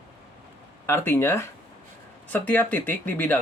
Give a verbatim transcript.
Artinya, setiap titik di bidang